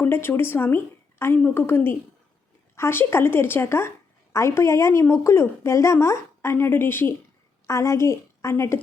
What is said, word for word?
తప్పకుండా చూడు స్వామి అని మొక్కుకుంది. హర్షి కళ్ళు తెరిచాక, అయిపోయాయా నీ మొక్కులు, వెళ్దామా అన్నాడు రిషి. అలాగే అన్నట్టు